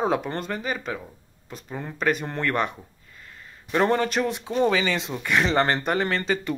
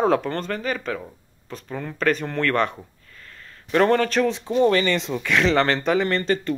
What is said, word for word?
la podemos vender, pero pues por un precio muy bajo. Pero bueno, chavos, ¿cómo ven eso? Que lamentablemente tu